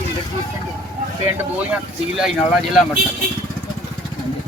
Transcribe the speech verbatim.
ਜਗਜੀਤ ਸਿੰਘ ਪਿੰਡ ਬੋਲੀਆਂ ਤਹਿਸੀਲ ਅਜਨਾਲਾ ਜ਼ਿਲ੍ਹਾ ਅੰਮ੍ਰਿਤਸਰ।